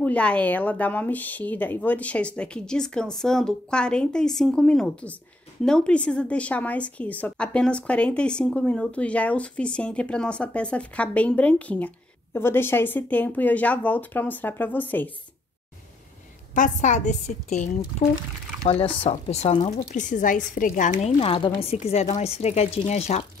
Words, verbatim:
Mergulhar ela, dar uma mexida e vou deixar isso daqui descansando quarenta e cinco minutos. Não precisa deixar mais que isso, apenas quarenta e cinco minutos já é o suficiente para nossa peça ficar bem branquinha. Eu vou deixar esse tempo e eu já volto para mostrar para vocês. Passado esse tempo, olha só, pessoal, não vou precisar esfregar nem nada, mas se quiser dar uma esfregadinha já